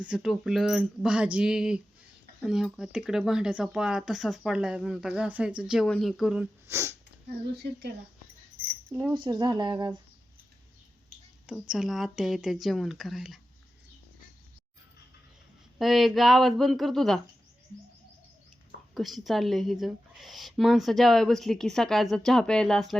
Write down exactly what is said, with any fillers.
तिचं टोपलं भाजी आणि हो तिकडं भांड्याचा पा तसाच पडलाय म्हणता घासायचं जेवण हे करून उशीर केला लय उशीर झालाय आज तो चला आत्या येते जेवण करायला. अय आवाज बंद कर तुझा. कशी चाललंय हिचं माणसं जेवाय बसली की सकाळचा चहा प्यायला असला